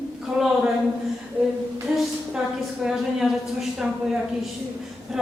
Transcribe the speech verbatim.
kolorem, też takie skojarzenia, że coś tam po jakiejś